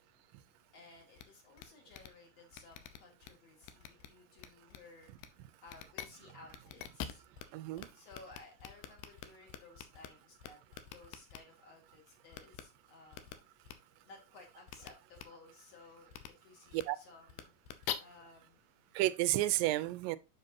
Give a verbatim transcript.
and it has also generated some controversy due to her uh, racy outfits. Mm-hmm. So I, I remember during those times that those kind of outfits is um, not quite acceptable. So it Yeah. received some um, Criticism.